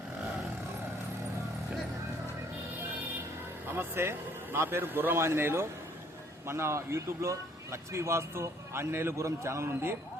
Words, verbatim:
నమస్తే, నా పేరు గుర్రం ఆంజనేయులు. మన యూట్యూబ్లో లక్ష్మీ వాస్తు ఆంజనేయులు గుర్రం ఛానల్ ఉంది.